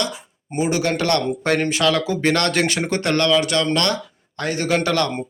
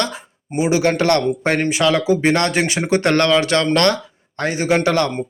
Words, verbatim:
మూడు గంటల ముప్పై నిమిషాలకు బినా జంక్షన్కు తెల్లవారుజామున ఐదు గంటల ముప్పై